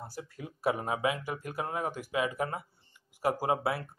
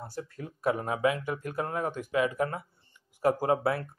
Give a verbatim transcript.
यहाँ से फिल कर लेना। बैंक डिटेल फिल करना रहेगा तो इस पर ऐड करना, उसका पूरा बैंक